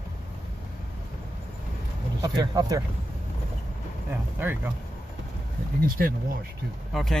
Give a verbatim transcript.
Up there, up there. Yeah, there you go. You can stay in the wash too. Okay.